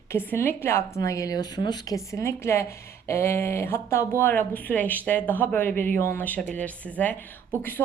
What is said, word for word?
kesinlikle aklına geliyorsunuz. Kesinlikle e, hatta bu ara bu süreçte daha böyle bir yoğunlaşabilir size. Bu küs